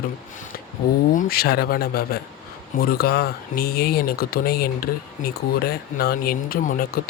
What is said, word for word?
ஓம் சரவணபவ. முருகா, நீயே எனக்கு துணை என்று நீ கூற நான் என்றும் உனக்கு